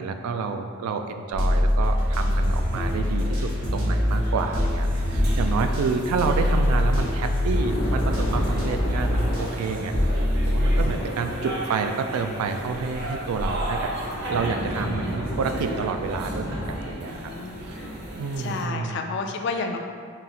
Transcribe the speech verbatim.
แล้วก็เราเราเอนจอยแล้วก็ทำมันออกมาได้ดีที่สุดตรงไหนมากกว่าอะไรเงี้ยอย่างน้อยคือถ้าเราได้ทำงานแล้วมันแฮปปี้มันประสบความสำเร็จงานโอเคเงี้ยมันก็เหมือนเป็นการจุดไฟแล้วก็เติมไฟเข้าให้ให้ตัวเราให้แบบเราอยากจะทำธุรกิจตลอดเวลาด้วยเหมือนกันครับใช่ค่ะเพราะว่าคิดว่าอย่าง